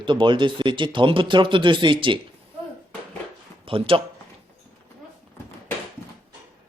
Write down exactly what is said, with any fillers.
또 뭘 들 수 있지? 덤프 트럭도 들 수 있지? 번쩍.